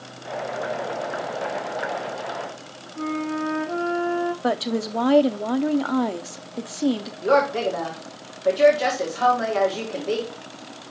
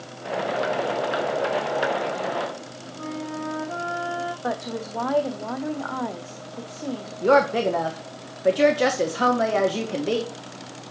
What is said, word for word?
But to his wide and wandering eyes, it seemed... You're big enough, but you're just as homely as you can be.